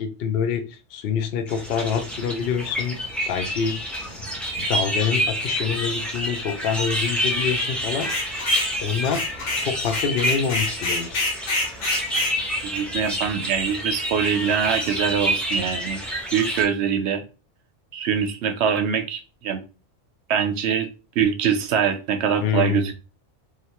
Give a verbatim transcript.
Gittim böyle suyun üstünde çok daha rahat durabiliyorsun. Belki dalganın akış yönüne gittiğinde çok daha hızlı yüzebiliyorsun falan. Onlar çok farklı bir deneyim olmuştu benim için. Yüzme yapan, yani yüzme sporuyla ilgilenen herkese helal olsun yani. Büyük gözleriyle suyun üstünde kalabilmek yani bence büyük cesaret, ne kadar kolay gözüküyor.